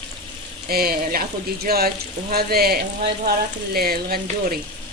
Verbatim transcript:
آه العفو دجاج، وهذا وهاي بهارات الغندوري